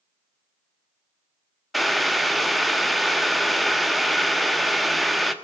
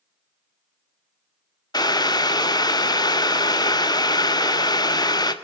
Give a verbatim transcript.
(no speech)